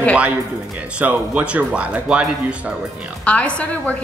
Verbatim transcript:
okay. why you're doing it. So what's your why? Like, why did you start working out? I started working